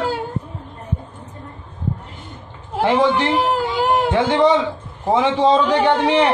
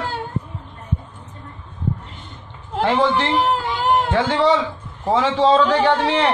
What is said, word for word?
नहीं बोलती, जल्दी बोल, कौन है तू? औरत है कि आदमी है?